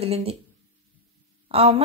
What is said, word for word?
వదిలింది. ఆ అమ్మాయి